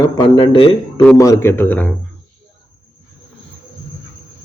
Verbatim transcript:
பன்னெண்டு two mark கேட்டிருக்கிறாங்க.